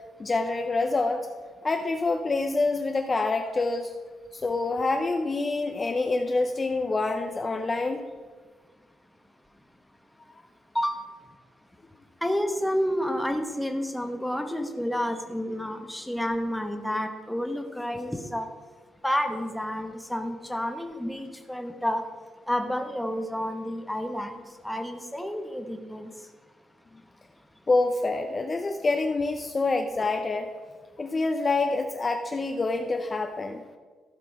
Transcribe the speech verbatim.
Generic resorts. I prefer places with the characters. So, have you been any interesting ones online? I have some. Uh, I seen some gorgeous villas in uh, Chiang Mai that overlook rice uh, paddies and some charming beachfront uh, uh, bungalows on the islands. I'll send you the links. Perfect. This is getting me so excited. It feels like it's actually going to happen.